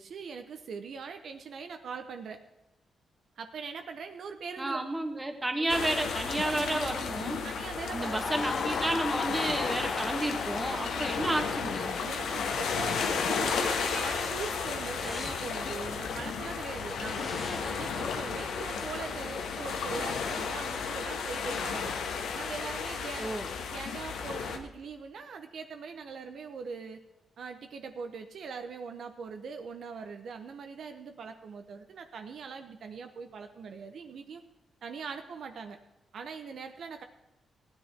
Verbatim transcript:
எனக்கு சரியான டென்ஷன் ஆயி நான் கால் பண்றேன். அப்ப நான் என்ன பண்றேன், இன்னொரு ஆ பேருந்து ஆமாங்க. தனியா வேற தனியா வேற வரணும். தனியா வேற அந்த பஸ்ஸ வரணும். நம்பி தான் நம்ம வந்து வேற கிளம்பியிருக்கோம். அப்புறம் என்ன ஆச்சுங்க? ஓ! அதுக்கேத்த மாரி நாங்க எல்லாருமே ஒரு அ டிக்கெட்ட போட்டு வச்சு எல்லாருமே ஒண்ணா போறது, ஒண்ணா வர்றது அந்த மாரி தான் இருந்து பழக்கமோ தவிர்த்து, நான் தனியாலாம் இப்படி தனியா போய் பழக்கம் கிடையாது. எங்க வீட்லயும் தனியா அனுப்ப மாட்டாங்க. ஆனா இந்த நேரத்துல நான் க